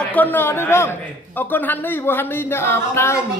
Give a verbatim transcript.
con đi không? Con Honey, vô Honey đào